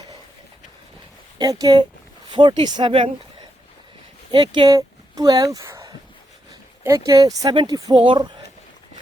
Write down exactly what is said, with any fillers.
A K forty seven, A K twelve, A K seventy four,